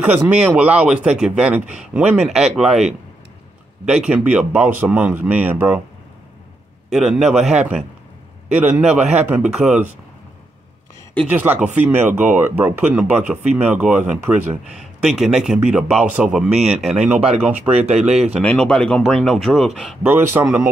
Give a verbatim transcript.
Because men will always take advantage. Women act like they can be a boss amongst men, bro. It'll never happen. It'll never happen because it's just like a female guard, bro, putting a bunch of female guards in prison, thinking they can be the boss over men, and ain't nobody gonna spread their legs, and ain't nobody gonna bring no drugs. Bro, it's some of the most